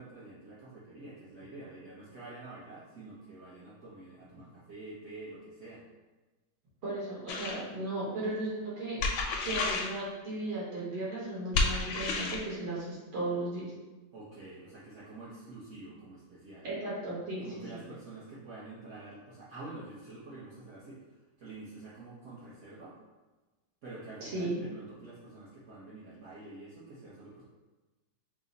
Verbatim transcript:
trayente la cafetería, que es la idea. La idea no es que vayan a bailar, sino que vayan a, tome- a tomar café, té, lo que sea. Por eso, o sea, no, pero yo siento que, que esa actividad del viernes es mucho más interesante que si la haces todos los días. Ok, o sea, que sea como exclusivo, como especial. Exacto, sí, Como sí, que las sí. personas que puedan entrar al... O sea, ah, bueno, de hecho lo podríamos hacer así, que al inicio sea como con reserva, pero que al final, Sí, de pronto que las personas que puedan venir al baile y eso, que sea solo pues